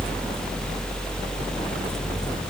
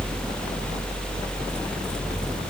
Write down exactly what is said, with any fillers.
(no speech)